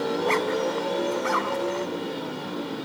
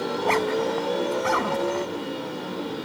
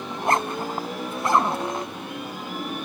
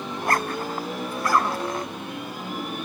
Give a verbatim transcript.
(no speech)